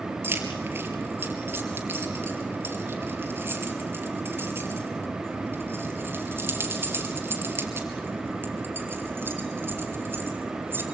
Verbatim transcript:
(no speech)